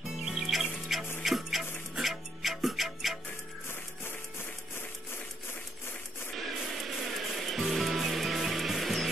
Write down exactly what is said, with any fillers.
(no speech)